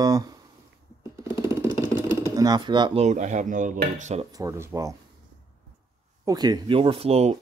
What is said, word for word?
Uh, and after that load, I have another load set up for it as well. Okay, the overflow